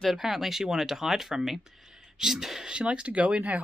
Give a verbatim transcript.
that apparently she wanted to hide from me. She, she likes to go in her